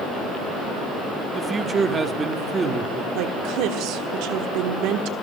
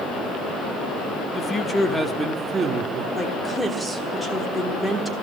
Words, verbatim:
The future has been filled with... like cliffs which have been rent